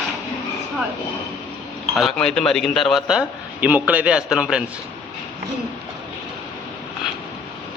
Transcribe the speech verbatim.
పాకం అయితే మరిగిన తర్వాత ఈ ముక్కలు అయితే వేస్తున్నాం ఫ్రెండ్స్.